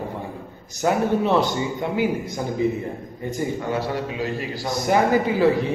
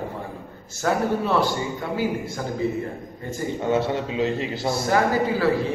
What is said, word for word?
Σαν γνώση θα μείνει σαν εμπειρία. Έτσι. Αλλά σαν επιλογή και σαν... Σαν επιλογή